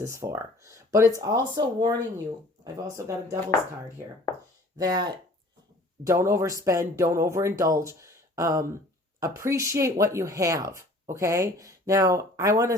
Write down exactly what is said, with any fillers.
is for. But it's also warning you, I've also got a devil's card here, that don't overspend, don't overindulge, um, appreciate what you have, okay? Now, I want to